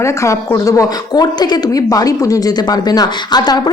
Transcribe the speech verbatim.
খারাপ করে দেবো, কোর্ট থেকে তুমি বাড়ি পর্যন্ত যেতে পারবে না। আর তারপরে